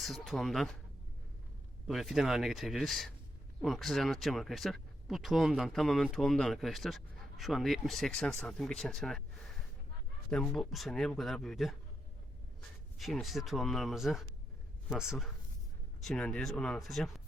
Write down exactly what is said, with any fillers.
tohumdan böyle fidan haline getirebiliriz. Onu kısaca anlatacağım arkadaşlar. Bu tohumdan, tamamen tohumdan arkadaşlar. Şu anda yetmiş seksen santim. Geçen sene bu, bu seneye bu kadar büyüdü. Şimdi size tohumlarımızı nasıl çimlendiririz onu anlatacağım.